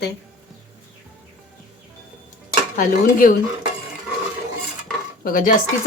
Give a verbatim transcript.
हलवून घेऊन बघा जास्तीच